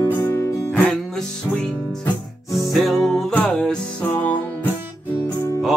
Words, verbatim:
and the sweet silver song